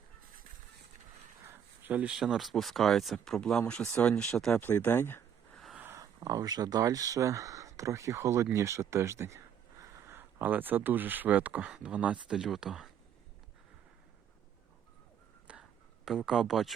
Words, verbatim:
Вже ліщина розпускається. Проблема, що сьогодні ще теплий день, а вже далі трохи холодніше тиждень. Але це дуже швидко, дванадцяте лютого. Пилка бачу